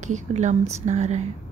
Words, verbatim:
कि लम्स ना रहे।